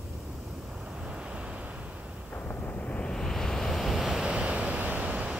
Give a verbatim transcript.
(no speech)